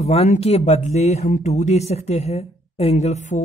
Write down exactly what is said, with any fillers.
One के बदले हम टू दे सकते हैं। Angle four